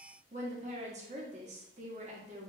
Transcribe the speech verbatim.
When the parents heard this, they were at their